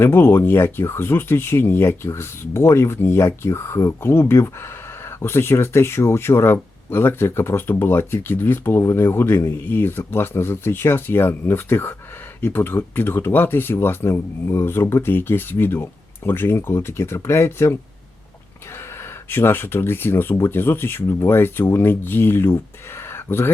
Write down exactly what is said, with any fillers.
Не було ніяких зустрічей, ніяких зборів, ніяких клубів. Усе через те, що вчора електрика просто була тільки дві з половиною години. І, власне, за цей час я не встиг і підготуватись, і, власне, зробити якесь відео. Отже, інколи таке трапляється, що наша традиційна суботня зустріч відбувається у неділю. Взагалі,